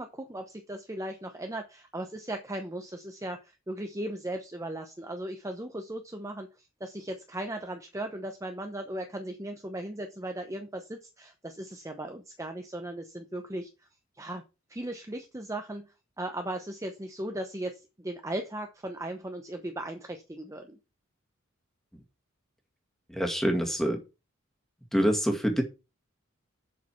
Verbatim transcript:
Mal gucken, ob sich das vielleicht noch ändert, aber es ist ja kein Muss. Das ist ja wirklich jedem selbst überlassen. Also, ich versuche es so zu machen, dass sich jetzt keiner dran stört und dass mein Mann sagt: „Oh, er kann sich nirgendwo mehr hinsetzen, weil da irgendwas sitzt.“ Das ist es ja bei uns gar nicht, sondern es sind wirklich, ja, viele schlichte Sachen, äh, aber es ist jetzt nicht so, dass sie jetzt den Alltag von einem von uns irgendwie beeinträchtigen würden. Ja, schön, dass, äh, du das so für di